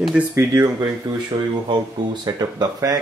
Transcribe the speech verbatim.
In this video I'm going to show you how to set up the fax